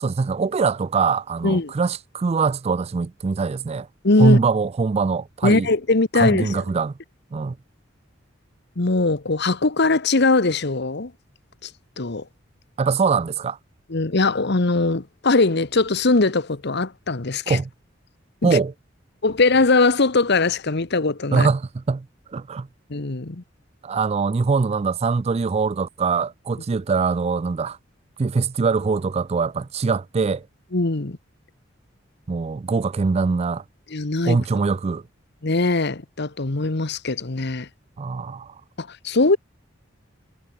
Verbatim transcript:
そうですね。確かにオペラとか、あの、うん。クラシックはちょっと私も行ってみたいですね。うん。本場も、本場のパね、リ行ってみたい管です。弦楽団。うん。もう、こう、箱から違うでしょきっと。やっぱそうなんですか。うん、いや、あの、パリね、ちょっと住んでたことあったんですけど、お、で、おう。オペラ座は外からしか見たことない。うん。あの、日本のなんだ、サントリーホールとか、こっちで言ったら、あの、なんだ、フェフェスティバルホールとかとはやっぱ違って、うん。もう豪華絢爛なじゃない音響もよく、ねえ、だと思いますけどね。ああ、そういう